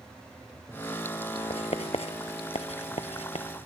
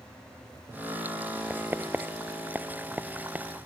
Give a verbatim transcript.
(no speech)